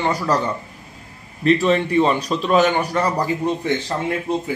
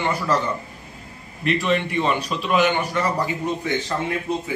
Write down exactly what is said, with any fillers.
নশো টাকা, B twenty one সতেরো হাজার নশো টাকা, বাকি পুরো ফ্রেশ, সামনে পুরো ফ্রেশ।